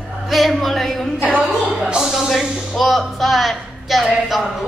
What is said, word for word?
Við erum alveg um og, og það er geðveikt gaman.